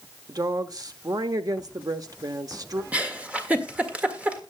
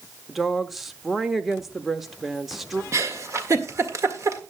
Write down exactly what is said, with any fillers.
The dog sprang against the breastband. Str